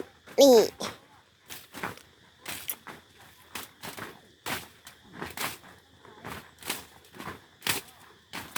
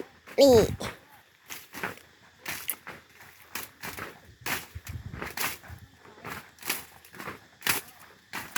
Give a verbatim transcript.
นี่